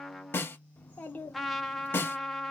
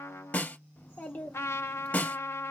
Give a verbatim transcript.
Aduh.